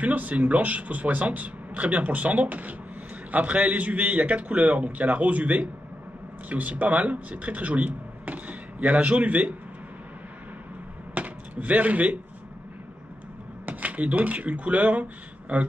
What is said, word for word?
C'est une blanche phosphorescente, très bien pour le cendre. Après les U V, il y a quatre couleurs. Donc il y a la rose U V, qui est aussi pas mal, c'est très très joli. Il y a la jaune U V, vert U V, et donc une couleur euh,